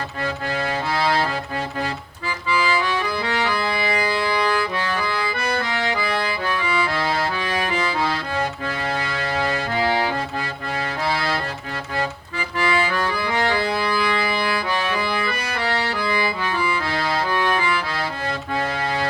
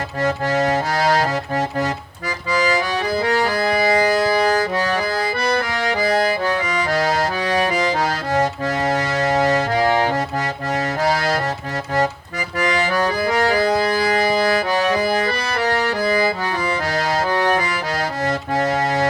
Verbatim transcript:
(no speech)